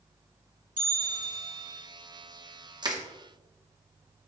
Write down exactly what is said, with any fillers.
(no speech)